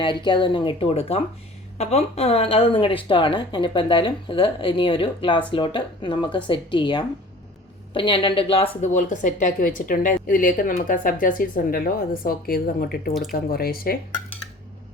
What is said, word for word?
ആയിരിക്കും, അത് തന്നെ അങ്ങ് ഇട്ട് കൊടുക്കാം. അപ്പം അത് നിങ്ങളുടെ ഇഷ്ടമാണ്. ഞാനിപ്പോൾ എന്തായാലും ഇത് ഇനിയൊരു ഗ്ലാസ്സിലോട്ട് നമുക്ക് സെറ്റ് ചെയ്യാം. അപ്പം ഞാൻ രണ്ട് ഗ്ലാസ് ഇതുപോലൊക്കെ സെറ്റാക്കി വെച്ചിട്ടുണ്ട്. ഇതിലേക്ക് നമുക്ക് ആ സബ്ജ സീഡ്സ് ഉണ്ടല്ലോ അത് സോക്ക് ചെയ്ത് അങ്ങോട്ട് ഇട്ട് കൊടുക്കാം കുറേശ്ശെ.